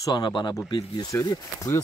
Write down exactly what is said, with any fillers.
Sonra bana bu bilgiyi söylüyor. Bu yıl